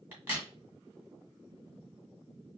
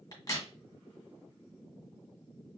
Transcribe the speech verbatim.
(no speech)